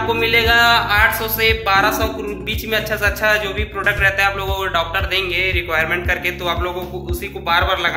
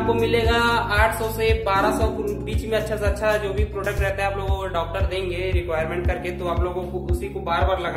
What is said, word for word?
आपको मिलेगा आठ सौ से बारह सौ बीच में अच्छा से अच्छा जो भी प्रोडक्ट रहता है आप लोगों को डॉक्टर देंगे रिक्वायरमेंट करके, तो आप लोगों को उसी को बार बार लगाना